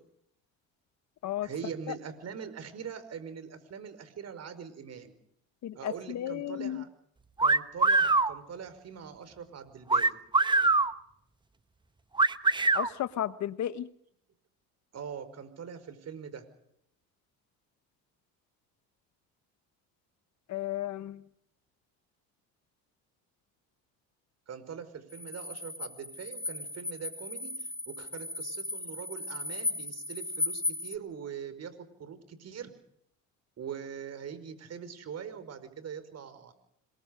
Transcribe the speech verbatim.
اه هي من تصدق الافلام الاخيره من الافلام الاخيره لعادل امام. اقول لك كان طالع الافلام. كان طالع كان طالع فيه مع اشرف عبد الباقي. اشرف عبد الباقي. اه كان طالع في الفيلم ده. آم، كان طالع في الفيلم ده اشرف عبد الباقي، وكان الفيلم ده كوميدي، وكانت قصته انه رجل اعمال بيستلف فلوس كتير وبياخد قروض كتير، وهيجي يتحبس شويه وبعد كده يطلع